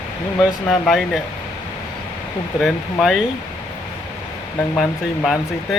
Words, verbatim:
nhưng mới na đây nè không tiền máy nâng bàn gì bàn gì tê